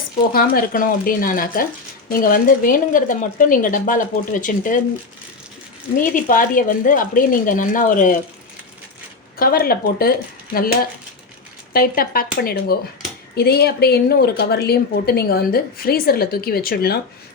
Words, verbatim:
போகாமல் இருக்கணும் அப்படின்னாக்கா நீங்கள் வந்து வேணுங்கிறத மட்டும் நீங்கள் டப்பாவில் போட்டு வச்சுட்டு மீதி பாதியை வந்து அப்படியே நீங்கள் நல்லா ஒரு கவரில் போட்டு நல்லா டைட்டாக பேக் பண்ணிவிடுங்க. இதையே அப்படியே இன்னும் ஒரு கவர்லேயும் போட்டு நீங்கள் வந்து ஃப்ரீசரில் தூக்கி வச்சுடலாம்.